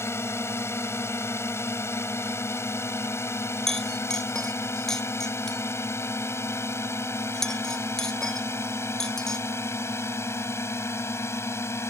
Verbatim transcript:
(no speech)